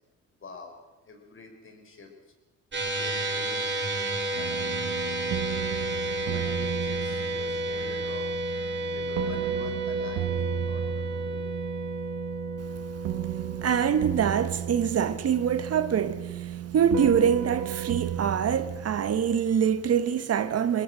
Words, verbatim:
Wow, everything shifts when you begin to understand what teaches was never wrong, determined what a life ought to do. And that's exactly what happened. You know, during that free hour, I literally sat on my